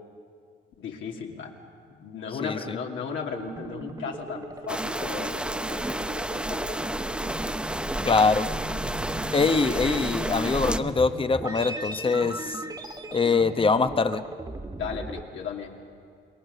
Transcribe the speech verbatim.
difícil, ¿vale? No es, una, sí, sí. No, no es una pregunta, no es un caso tan fácil. Claro. Ey, ey, amigo, creo que me tengo que ir a comer, entonces eh, te llamo más tarde. Dale, Pri, yo también.